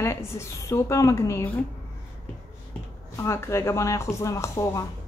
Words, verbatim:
זה סופר מגניב. רק רגע, בוא נראה חוזרים אחורה.